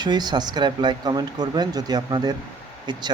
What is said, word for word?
অবশ্যই subscribe like comment করবেন যদি আপনাদের ইচ্ছা